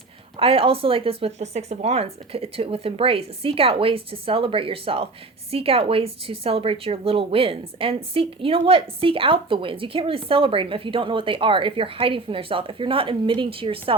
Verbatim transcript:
I also like this with the Six of Wands, to, with embrace. Seek out ways to celebrate yourself. Seek out ways to celebrate your little wins. And seek, you know what? Seek out the wins. You can't really celebrate them if you don't know what they are, if you're hiding from yourself, if you're not admitting to yourself